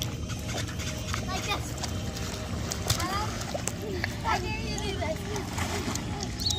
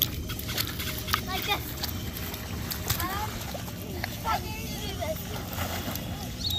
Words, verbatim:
Like this. I didn't do this.